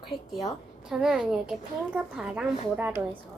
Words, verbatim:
할게요. 저는 이렇게 핑크, 파랑, 보라로 해서